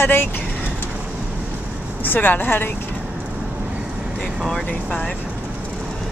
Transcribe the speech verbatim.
Headache. Still got a headache. Day four, day five.